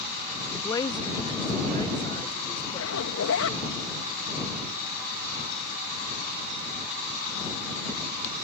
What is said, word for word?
The blaze of interesting red sides of these clouds.